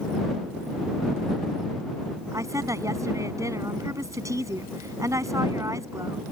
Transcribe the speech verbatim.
I said that yesterday at dinner on purpose to tease you, and I saw your eyes glow.